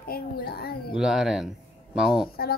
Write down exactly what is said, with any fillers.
Eh, gula aren. Gula aren. Mau? Sama